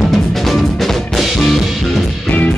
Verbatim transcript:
(no speech)